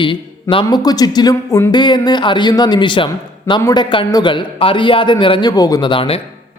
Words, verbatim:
നമുക്ക് ചുറ്റിലും ഉണ്ട് എന്ന് അറിയുന്ന നിമിഷം നമ്മുടെ കണ്ണുകൾ അറിയാതെ നിറഞ്ഞു പോകുന്നതാണ്.